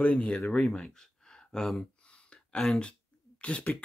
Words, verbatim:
in here, the remakes, um, and just because